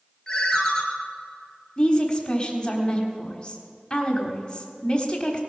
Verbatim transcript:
These expressions are metaphors, allegories, mystic explanations.